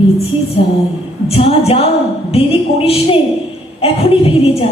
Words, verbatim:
পিছিয়ে যাই, যা যা দেরি করিস নে, এখনই ফিরে যা।